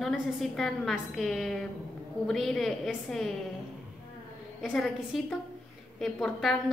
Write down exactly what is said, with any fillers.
No necesitan más que cubrir ese, ese requisito, eh, portando